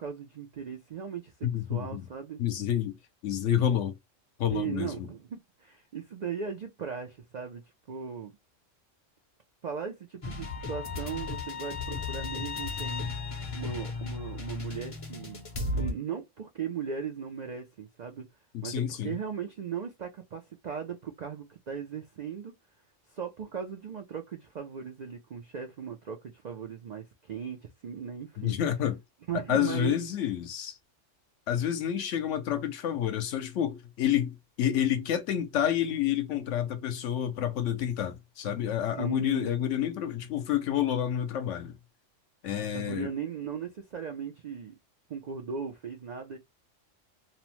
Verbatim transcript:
causa de interesse realmente sexual, sabe? Isso aí, isso aí rolou. Rolou E não, mesmo. isso daí é de praxe, sabe? Tipo, falar esse tipo de situação, você vai procurar mesmo, tem uma, uma, uma mulher que, não porque mulheres não merecem, sabe? Mas é Sim, porque sim. realmente não está capacitada para o cargo que está exercendo, só por causa de uma troca de favores ali com o chefe, uma troca de favores mais quente, assim, né? Enfim. Mas, Às mas vezes. Às vezes nem chega uma troca de favor, é só tipo, ele, e- ele quer tentar e ele, ele contrata a pessoa para poder tentar, sabe? A, a, a sim. guria, a guria nem, pro- tipo, foi o que rolou lá no meu trabalho. Nossa, a guria É, nem, não necessariamente concordou, fez nada.